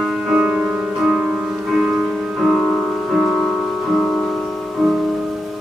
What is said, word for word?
(no speech)